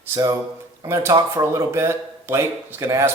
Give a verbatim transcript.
So I'm going to talk for a little bit. Blake is going to ask